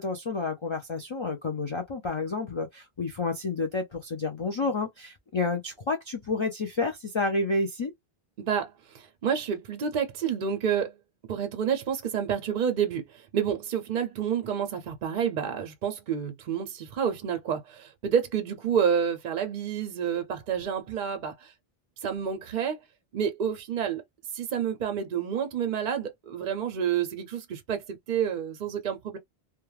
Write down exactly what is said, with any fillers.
attention dans la conversation, heu, comme au Japon, par exemple, où ils font un signe de tête pour se dire bonjour, hein. Et heu, tu crois que tu pourrais t'y faire si ça arrivait ici? Bah, moi, je suis plutôt tactile, donc heu, pour être honnête, je pense que ça me perturberait au début. Mais bon, si au final tout le monde commence à faire pareil, bah, je pense que tout le monde s'y fera au final, quoi. Peut-être que du coup, heu, faire la bise, heu, partager un plat, bah, ça me manquerait, mais au final, si ça me permet de moins tomber malade, vraiment je c'est quelque chose que je peux accepter, heu, sans aucun problème.